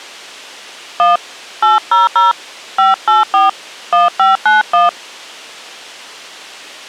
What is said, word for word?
(no speech)